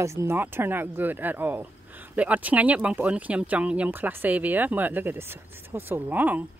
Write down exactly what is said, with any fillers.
does not turn out good at all. Like, look at this, so, so long.